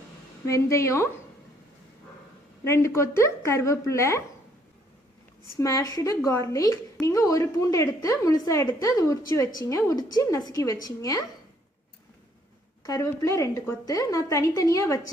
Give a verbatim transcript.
வெந்தயம், ரெண்டு கொத்து கருவேப்பிலை, ஸ்மாஷ்டு கார்லிக். நீங்கள் ஒரு பூண்டு எடுத்து முழுசாக எடுத்து அதை உரிச்சு வச்சிங்க, உரிச்சு நசுக்கி வச்சிங்க. கருவேப்பிலை ரெண்டு கொத்து நான் தனித்தனியாக வச்சு